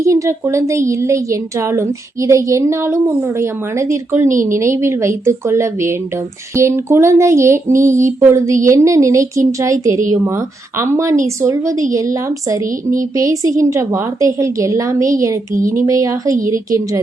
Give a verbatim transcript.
குழந்தை இல்லை என்றாலும் இதை என்னாலும் உன்னுடைய மனதிற்குள் நீ நினைவில் வைத்து கொள்ள வேண்டும். என் குழந்தையே, நீ இப்பொழுது என்ன நினைக்கின்றாய் தெரியுமா? அம்மா, நீ சொல்வது எல்லாம் சரி, நீ பேசுகின்ற வார்த்தைகள் எல்லாமே எனக்கு இனிமையாக இருக்கின்றது.